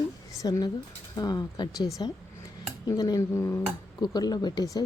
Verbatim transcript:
సన్నగా కట్ చేసా. ఇంకా నేను కుక్కర్లో పెట్టేసా.